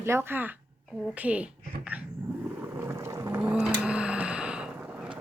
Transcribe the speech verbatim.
แล้วค่ะโอเคว้าว